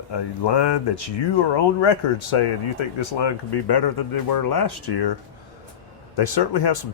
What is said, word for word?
a line that you are on record saying you think this line could be better than they were last year. They certainly have some